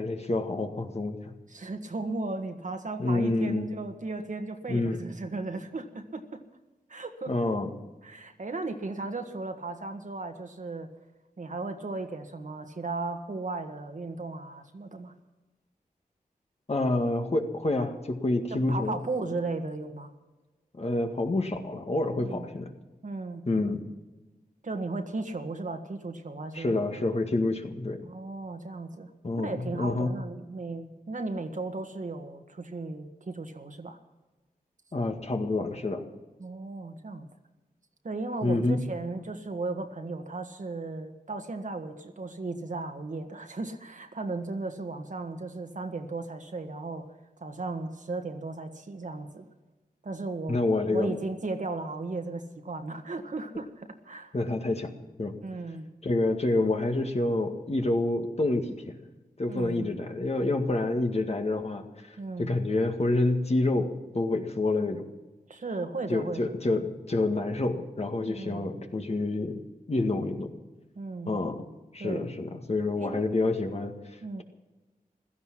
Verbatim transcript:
还是需要好好放松一下。是周末你爬山爬一天，就嗯第二天就废了，是嗯这个人。嗯。哎，那你平常就除了爬山之外，就是你还会做一点什么其他户外的运动啊什么的吗？呃，会会啊，就会就跑跑踢足球。步之类的有吗？呃，跑步少了，偶尔会跑现在。嗯，嗯，就你会踢球是吧？踢足球还是？是的，是会踢足球，对。哦，这样子，那也嗯挺好的。那嗯哼。每，那你每周都是有出去踢足球是吧？啊，差不多是的。哦，这样子。对，因为我之嗯哼。前就是我有个朋友，他是到现在为止都是一直在熬夜的，就是他们真的是晚上就是三点多才睡，然后早上十二点多才起这样子。但是我那我这个，我我已经戒掉了熬夜这个习惯了。那他太强了，是吧？嗯这个这个，我还是需要一周动几天，都不能一直宅嗯着，要要不然一直宅着的话，就感嗯，觉浑身肌肉都萎缩了那种，是会的就会的。就就就难受，然后就需要嗯出去运动运动。嗯，嗯，是的，对。是的，所以说我还是比诶，较喜欢。嗯